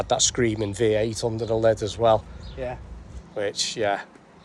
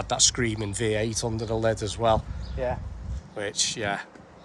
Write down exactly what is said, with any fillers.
That screaming V eight under the lid as well. Yeah. Which, yeah,